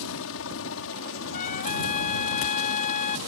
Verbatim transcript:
(no speech)